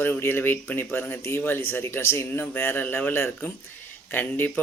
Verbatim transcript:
ஒரு வீடியோவில் வெயிட் பண்ணி பாருங்கள். தீபாவளி சாரி கலெக்ஷன் இன்னும் வேறு லெவலில் இருக்கும். கண்டிப்பாக